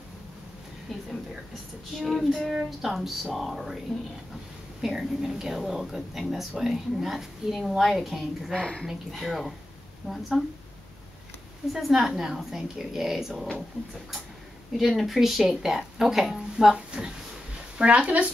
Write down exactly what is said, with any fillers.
He's embarrassed. It's shaved. You're embarrassed? I'm sorry. Yeah. Here, you're going to get a little good thing this way. Mm-hmm. You're not eating lidocaine because that would make you drool. You want some? He says not now, thank you. Yeah, he's a little... It's okay. You didn't appreciate that. Okay, well, we're not going to